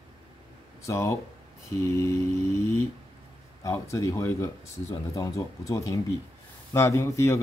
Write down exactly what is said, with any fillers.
走提，好，这里会有一个实转的动作，不做停笔。那另第二个。